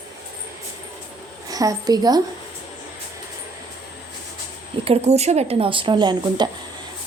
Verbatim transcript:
హ్యాపీగా ఇక్కడ కూర్చోబెట్టని అవసరం లే అనుకుంటా.